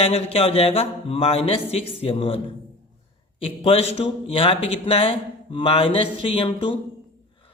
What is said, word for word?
जाएंगे तो क्या हो जाएगा minus six M one equals to यहाँ पे कितना है माइनस थ्री एम टू